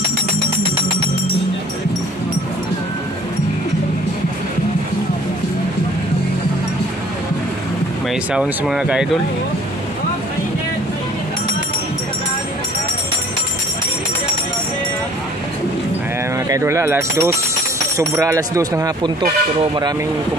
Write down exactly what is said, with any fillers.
May sounds mga ka-idol. Ayan mga ka-idol, alas dos. Sobra alas dos ng hapon to. Pero maraming